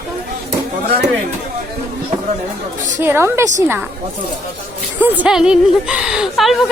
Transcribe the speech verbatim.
সেরম বেশি না, জানি না অল্প।